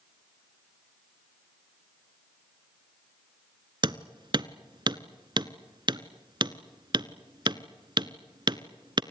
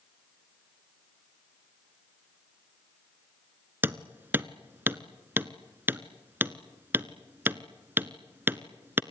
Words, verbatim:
(no speech)